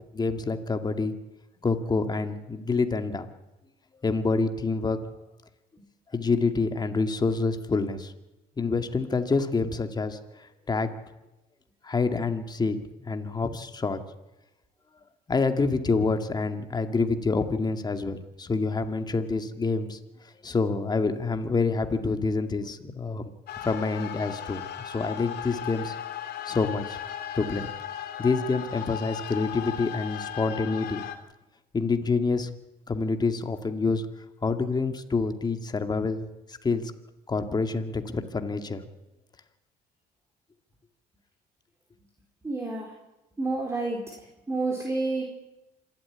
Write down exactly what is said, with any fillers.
Games like kabaddi, kho and gilli danda embody teamwork, agility, and resourcefulness. In Western cultures, games such as tag, hide and seek, and hopscotch. I agree with your words and I agree with your opinions as well. So you have mentioned these games. So I will. I'm very happy to listen this uh, from my end as too. So I like these games so much to play. These games emphasize creativity and spontaneity. Indigenous communities often use outdoor games to teach survival skills, cooperation, respect for nature. Yeah, more right. Mostly.